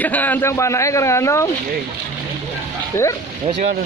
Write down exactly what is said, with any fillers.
Kan sang panake karo ngono. Nggih. Sip. Ya sing